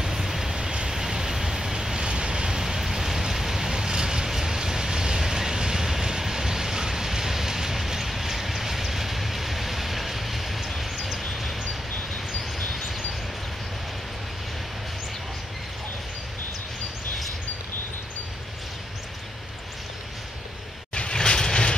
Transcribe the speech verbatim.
(no speech)